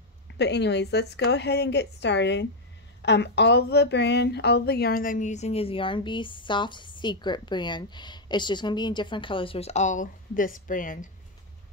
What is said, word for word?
But anyways, let's go ahead and get started. Um, all the brand, all the yarn that I'm using is Yarn Bee Soft Secret brand. It's just going to be in different colors. There's all this brand.